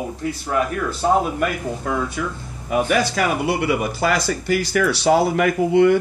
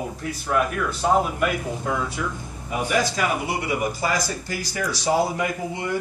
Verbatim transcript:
Piece right here, a solid maple furniture. Uh, that's kind of a little bit of a classic piece there, a solid maple wood.